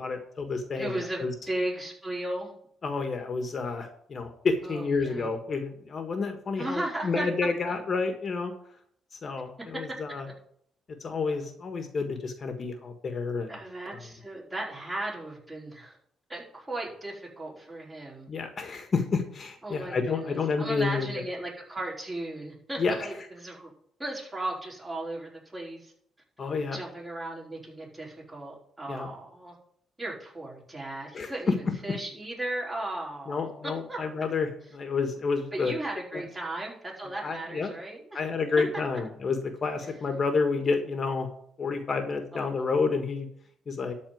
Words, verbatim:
about it till this day. It was a Because big spiel. oh yeah, it was, uh, you know, fifteen Oh, years man. ago, and, oh, wasn't that funny how mad I got, right, you know? So, it was, uh it's always always good to just kinda be out there and, Uh, that's um uh, that had to have been, uh, quite difficult for him. Yeah. Oh Yeah, my I don't I goodness. don't I'm envy anyone imagining that it like a cartoon. Yeah. Like, this r this frog just all over the place, Oh, yeah. jumping around and making it difficult. Yeah. Aw, your poor dad. He couldn't even fish either? Aw. No, no, I'd rather it was it was But you the had a great class time. That's all that I matters, yep, right? I had a great time. It was the classic, my brother, we get, you know, forty-five minutes down the Aw. road, and he he's like